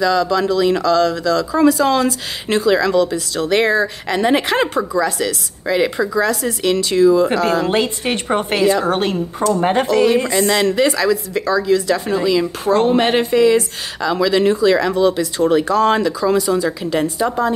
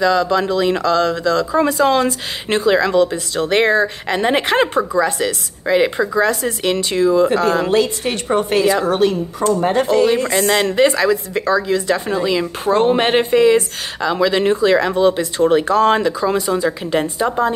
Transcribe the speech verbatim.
the bundling of the chromosomes, nuclear envelope is still there, and then it kind of progresses, right? It progresses into could be um, a late stage prophase, yep. early pro-metaphase, and then this I would argue is definitely right. in pro-metaphase, um, where the nuclear envelope is totally gone, the chromosomes are condensed up on